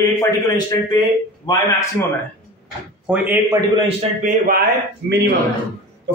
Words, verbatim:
एक particular instant पे y maximum है, कोई एक पर्टिकुलर इंस्टेंट पे y मिनिमम है।